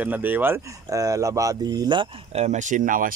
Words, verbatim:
කරන දේවල් ලබා දීලා මැෂින් අවශ්‍ය